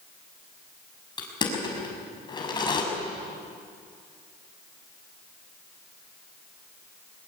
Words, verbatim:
(no speech)